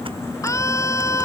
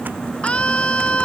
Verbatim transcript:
(no speech)